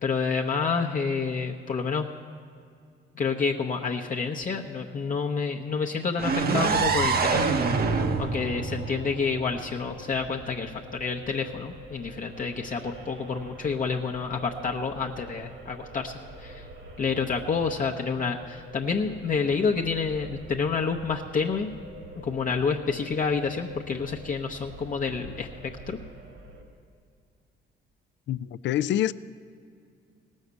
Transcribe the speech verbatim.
Pero además, eh, por lo menos creo que como a diferencia, no, no me, no me siento tan afectado como por el teléfono. Aunque se entiende que igual si uno se da cuenta que el factor es el teléfono, indiferente de que sea por poco o por mucho, igual es bueno apartarlo antes de acostarse. Leer otra cosa, tener una... También me he leído que tiene tener una luz más tenue, como una luz específica de habitación, porque luces que no son como del espectro. Ok, sí, es